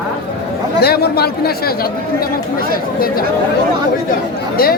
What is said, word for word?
দে আমার মাল কিনা শেষ আর দু তিনটা মাল কিনা শেষ দে